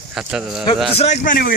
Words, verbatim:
आता दुसरा एक प्राणी बघ